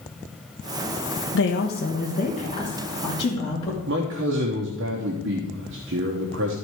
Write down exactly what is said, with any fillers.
They also, as they passed, watching God. My cousin was badly beat last year, and the president